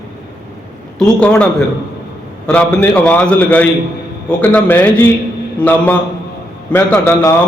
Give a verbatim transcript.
ਤੂੰ ਕੌਣ ਆ ਫਿਰ? ਰੱਬ ਨੇ ਆਵਾਜ਼ ਲਗਾਈ, ਉਹ ਕਹਿੰਦਾ ਮੈਂ ਜੀ ਨਾਮਾ, ਮੈਂ ਤੁਹਾਡਾ ਨਾਮ